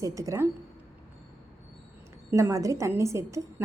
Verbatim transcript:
சேர்த்துக்கிறேன். இந்த மாதிரி தண்ணி சேர்த்து